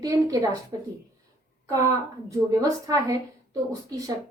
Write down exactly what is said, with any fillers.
Britain के राष्ट्रपति का जो व्यवस्था है तो उसकी शक्ति